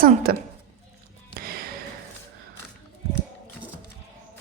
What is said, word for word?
santim.